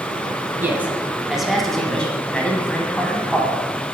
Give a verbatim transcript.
Yes, as fast as English, I didn't find hard to call.